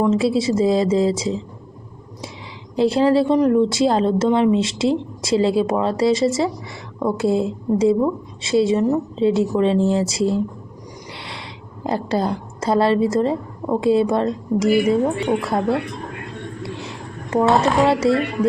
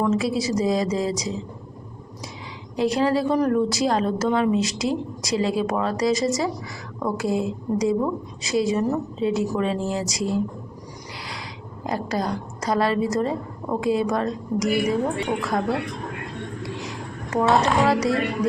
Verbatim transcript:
বোনকে কিছু দিয়ে দিয়েছে। এইখানে দেখুন লুচি, আলুর দম আর মিষ্টি ছেলেকে পড়াতে এসেছে, ওকে দেব সেই জন্য রেডি করে নিয়েছি একটা থালার ভিতরে। ওকে এবার দিয়ে দেব, ও খাবে। পড়াতে পড়াতেই